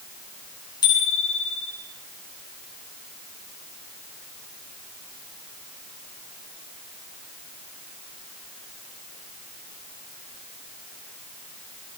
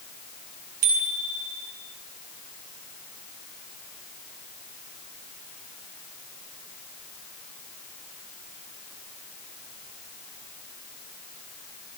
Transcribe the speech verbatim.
(no speech)